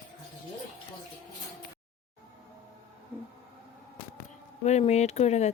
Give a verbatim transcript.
এবারে মেরিনেট করে রাখা